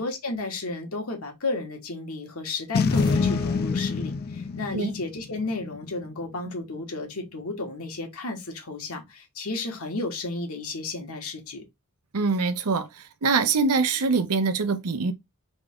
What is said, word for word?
多现代诗人都会把个人的经历和时代特点去融入诗里。那理解这些内容，就能够帮助读者去读懂那些看似抽象，其实很有深意的一些现代诗句。嗯，没错。那现代诗里边的这个比喻